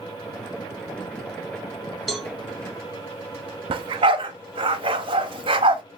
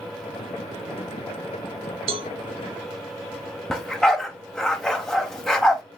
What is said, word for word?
(no speech)